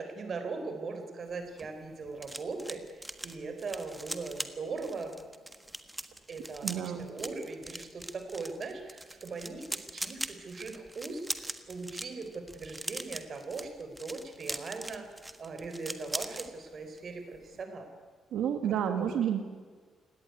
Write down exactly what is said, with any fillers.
единорогу может сказать: я видел работы, и это было здорово, это отличный Да. уровень или что-то такое, знаешь, чтобы они из чьих-то чужих уст получили подтверждение того, что дочь реально а, реализовавшаяся в своей сфере профессионал. Ну Как да, ты может быть, думаешь?